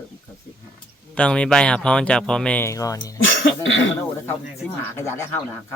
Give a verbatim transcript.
เขาสิบห้าต้องมีใบหาพรจากพ่อแม่ก่อนนี่นะพ่อแม่เขาโน้ตแล้วเขาสิบห้าขยันแล้วเข้านะ